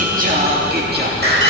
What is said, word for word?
Ciao, che ciao.